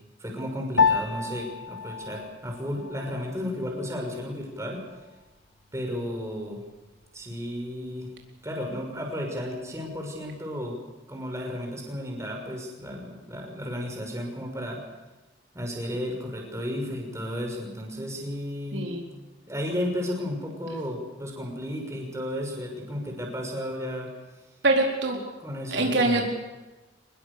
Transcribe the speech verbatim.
fue como complicado, no sé, aprovechar a full las herramientas porque igual, o sea, lo hicieron virtual, pero sí, claro, no aprovechar cien por ciento como las herramientas que me brindaba pues la, la, la organización como para hacer el correcto I F E y todo eso. Entonces sí, Sí. ahí ya empezó como un poco los compliques y todo eso. ¿Y a ti como que te ha pasado ya Pero tú, con eso ¿en qué año último?